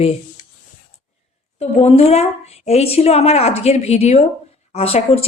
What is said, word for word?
তো বন্ধুরা, এই ছিল আমার আজকের ভিডিও। আশা করছি